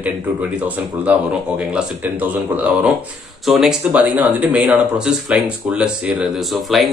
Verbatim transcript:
Ten to twenty thousand குள்ள தான் வரும். ஓகேங்களா? ஸோ டென் தௌசண்ட் குள்ள தான் வரும். ஸோ நெக்ஸ்ட் பாத்தீங்கன்னா வந்துட்டு மெயினான ப்ராசஸ் ஃபிளைங் ஸ்கூல்ல சேர்றது. So flying